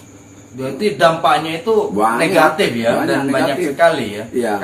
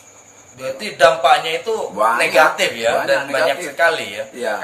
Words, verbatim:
Berarti dampaknya itu banyak, negatif ya, banyak, dan negatif. banyak sekali ya. Iya.